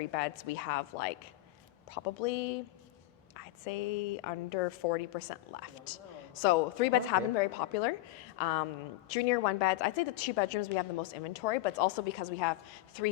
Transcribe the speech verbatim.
beds, we have like probably, I'd say under forty percent left. So three beds okay. have been very popular. Um, junior one beds, I'd say the two bedrooms we have the most inventory, but it's also because we have three